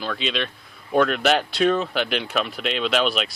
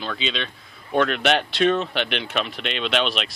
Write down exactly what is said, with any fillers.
work either. Ordered that too. That didn't come today, but that was like